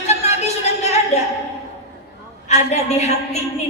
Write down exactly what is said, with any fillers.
Kan Nabi sudah nggak ada. Ada di hati